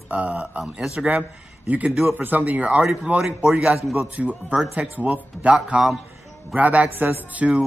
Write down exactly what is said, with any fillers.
uh, um, Instagram. You can do it for something you're already promoting, or you guys can go to vertex wolf dot com, grab access to